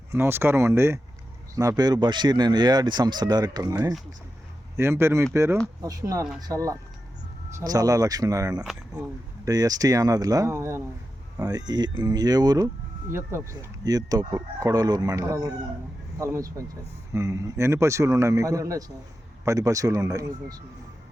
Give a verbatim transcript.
నమస్కారం అండి, నా పేరు బషీర్, నేను ఏఆర్డి సంస్థ డైరెక్టర్ని. ఏం పేరు మీ పేరు? చల్లా లక్ష్మీనారాయణ. అంటే ఎస్టీ యానాదిలా? ఏ ఊరు? ఈత్తోపు, కొడవలూరు మండలం. ఎన్ని పశువులు ఉన్నాయి మీకు? పది పశువులు ఉన్నాయి.